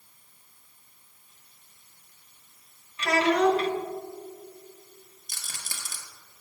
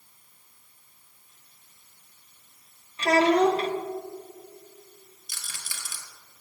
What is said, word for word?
Hello.